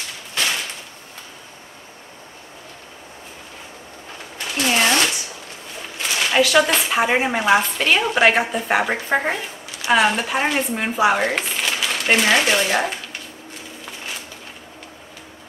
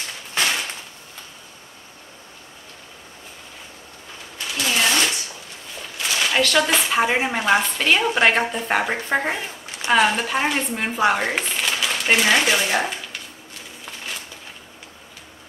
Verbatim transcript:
And I showed this pattern in my last video, but I got the fabric for her. Um, the pattern is Moonflowers by Mirabilia.